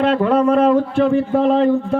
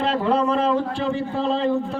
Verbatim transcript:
ঘোড়ামারা উচ্চ বিদ্যালয় উদ্যান